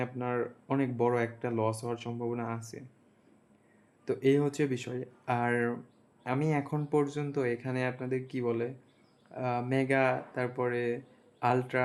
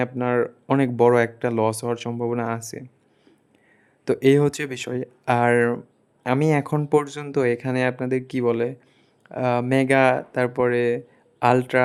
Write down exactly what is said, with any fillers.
আপনার অনেক বড় একটা লস হওয়ার সম্ভাবনা আছে। তো এই হচ্ছে বিষয়। আর আমি এখন পর্যন্ত এখানে আপনাদের কি বলে মেগা, তারপরে আলট্রা